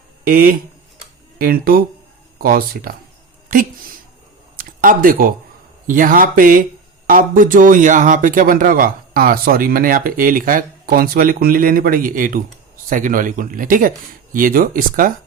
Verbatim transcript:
ए into cos theta. ठीक, अब देखो यहां पे अब जो यहां पे क्या बन रहा होगा, हाँ सॉरी मैंने यहाँ पे ए लिखा है, कौन सी वाली कुंडली लेनी पड़ेगी, ए टू, सेकंड वाली कुंडली। ठीक है, ये जो इसका